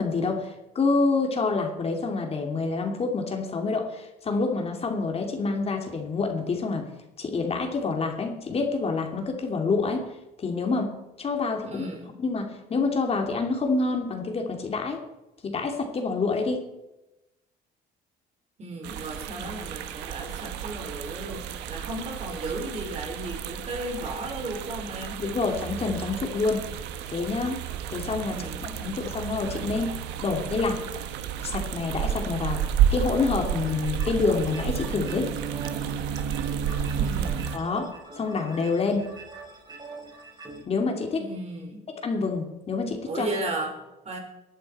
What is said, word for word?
cần gì đâu. Cứ cho lạc vào đấy xong là để mười lăm phút một trăm sáu mươi độ. Xong lúc mà nó xong rồi đấy, chị mang ra chị để nguội một tí, xong là chị đãi cái vỏ lạc ấy. Chị biết cái vỏ lạc nó cứ cái vỏ lụa ấy, thì nếu mà cho vào thì cũng, nhưng mà nếu mà cho vào thì ăn nó không ngon bằng cái việc là chị đãi. Thì đãi sạch cái vỏ lụa đấy đi. Ừ, rồi sau đó là mình sẽ đãi sạch cái vỏ lụa luôn, là không có còn giữ gì lại gì của cái vỏ đó luôn không em? Đúng rồi, trắng trần trắng trụi luôn. Thế nhá, thì xong là chị trắng trụi xong rồi chị nên đổ cái lạc sạch này, đãi sạch này vào cái hỗn hợp cái đường mà nãy chị thử ấy. Đó, xong đảo đều lên. Nếu mà chị thích thích ăn vừng, nếu mà chị thích. Ủa cho vậy là